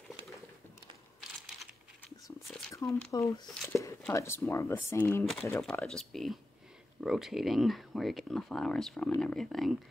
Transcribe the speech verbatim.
This one says compost. Probably just more of the same because it'll probably just be rotating where you're getting the flowers from and everything.